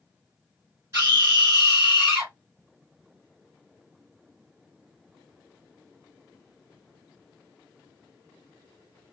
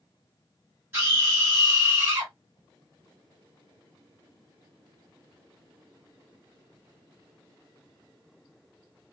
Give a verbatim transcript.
(no speech)